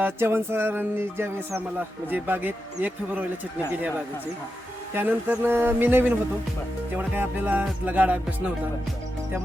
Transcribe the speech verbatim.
चव्हाण सरांनी ज्यावेळेस आम्हाला म्हणजे बागेत एक फेब्रुवारीला छटणी केली या बागेची, त्यानंतर मी नवीन होतो, तेवढा काय आपल्याला गाडा अभ्यास नव्हता.